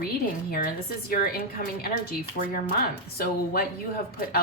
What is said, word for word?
reading here, and this is your incoming energy for your month. So what you have put out